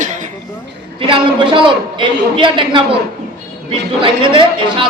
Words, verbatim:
তিরানব্বই সালের এই উকিয়া টেকনাফর বিদ্যুৎ আইনে এই